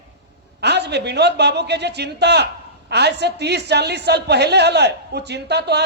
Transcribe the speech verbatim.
आज में विनोद बाबू के जो चिंता आज से तीस चालीस साल पहले हल वो चिंता तो आज